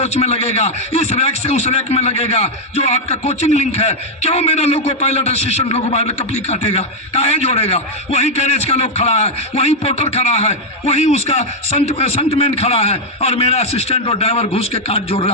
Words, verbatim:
में लगेगा, इस रैक से उस रैक में लगेगा, जो आपका कोचिंग लिंक है। क्यों मेरा loco pilot assistant loco pilot कपली काटेगा, काहे जोड़ेगा? वहीं कैरेज का लोग खड़ा है, वहीं पोर्टर खड़ा है, वहीं उसका संट संटमैन खड़ा है, और मेरा असिस्टेंट और ड्राइवर घुस के काट जोड़ रहा है।